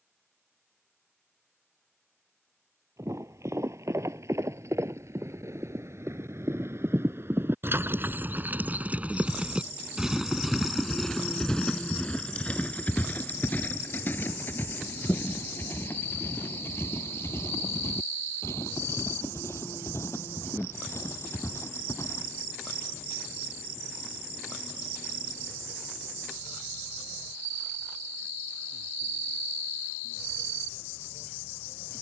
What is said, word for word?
(no speech)